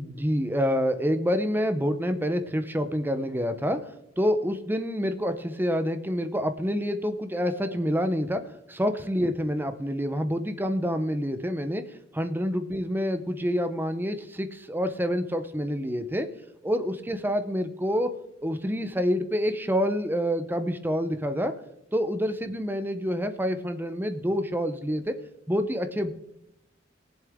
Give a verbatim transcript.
जी अ, एक बारी मैं बहुत टाइम पहले थ्रिफ्ट शॉपिंग करने गया था, तो उस दिन मेरे को अच्छे से याद है कि मेरे को अपने लिए तो कुछ ऐसा सच मिला नहीं था। सॉक्स लिए थे मैंने अपने लिए, वहाँ बहुत ही कम दाम में लिए थे मैंने, हंड्रेड रुपीज़ में कुछ यही आप मानिए सिक्स और सेवन सॉक्स मैंने लिए थे। और उसके साथ मेरे को दूसरी साइड पे एक शॉल अ, का भी स्टॉल दिखा था, तो उधर से भी मैंने जो है फाइव हंड्रेड में दो शॉल्स लिए थे, बहुत ही अच्छे